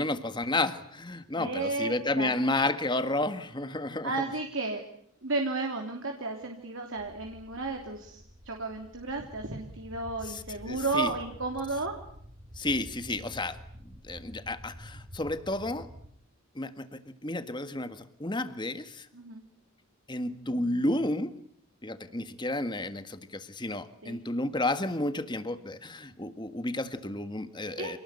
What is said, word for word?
no nos pasa nada. No, pero sí, vete a mi al mar, qué horror. Así que, de nuevo, ¿nunca te has sentido, o sea, en ninguna de tus chocoaventuras te has sentido inseguro sí. o incómodo? Sí, sí, sí, o sea, eh, ya, sobre todo, me, me, mira, te voy a decir una cosa. Una vez, uh-huh. en Tulum, fíjate, ni siquiera en, en Exóticas, sino en Tulum, pero hace mucho tiempo, eh, ubicas que Tulum... Eh,